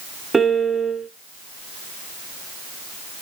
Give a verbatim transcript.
(no speech)